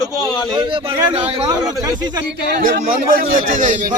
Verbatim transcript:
మందు